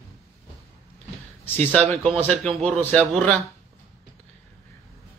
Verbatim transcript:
¿Sí saben cómo hacer que un burro sea burra?